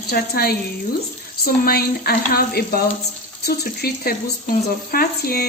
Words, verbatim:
starter you use. So mine, I have about two to three tablespoons of fat here.